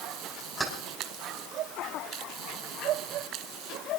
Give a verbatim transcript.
(no speech)